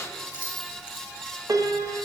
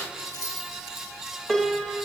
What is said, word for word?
(no speech)